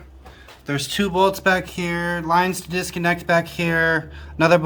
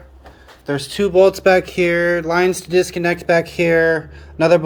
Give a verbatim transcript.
There's two bolts back here, lines to disconnect back here, another